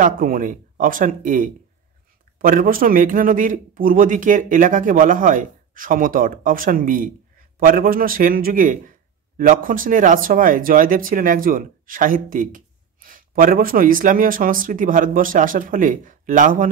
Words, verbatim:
আক্রমণে, option A. পরের প্রশ্ন, মেঘনা নদীর পূর্ব দিকের এলাকাকে বলা হয় সমতট, অপশান বি। পরের প্রশ্ন, সেন যুগে লক্ষণ সেনের রাজসভায় জয়দেব ছিলেন একজন সাহিত্যিক। পরের প্রশ্ন, ইসলামীয় সংস্কৃতি ভারতবর্ষে আসার ফলে লাভবান